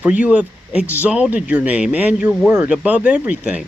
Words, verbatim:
For you have exalted your name and your word above everything.